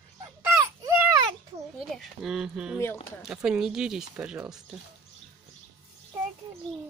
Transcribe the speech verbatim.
Видишь? Угу. Мелко. Афоня, не дерись, пожалуйста.